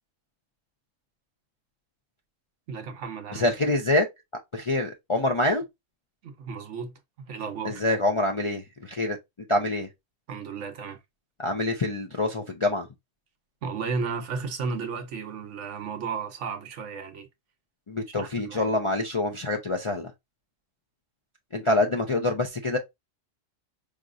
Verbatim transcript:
ازيك يا محمد عامل مساء الخير، ايه؟ ازيك؟ بخير. عمر معايا؟ مظبوط. ايه الأخبار؟ ازيك عمر، عامل ايه؟ بخير، انت عامل ايه؟ الحمد لله تمام. عامل ايه في الدراسة وفي الجامعة؟ والله أنا في آخر سنة دلوقتي والموضوع صعب شوية يعني. مش بالتوفيق أحسن ان شاء الله. حاجة. معلش، هو مفيش حاجة بتبقى سهلة. انت على قد ما تقدر بس كده.